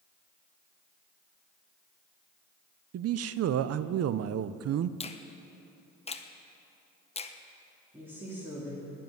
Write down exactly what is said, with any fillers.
To be sure I will, my old coon. You see, Sylvie,